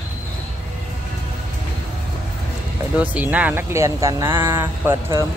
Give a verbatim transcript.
ไปดูสีหน้านักเรียนกันนะเปิดเทอม